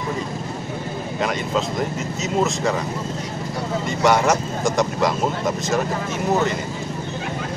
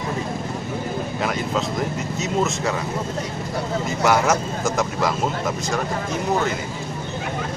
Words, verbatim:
Karena infrastruktur di timur sekarang, di barat tetap dibangun, tapi sekarang ke timur ini.